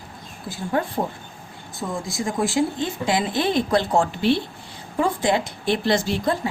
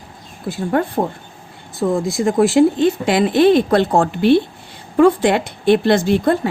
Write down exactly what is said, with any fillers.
Question number four. So this is the question. If tan A equal cot B, prove that A plus B equal nine.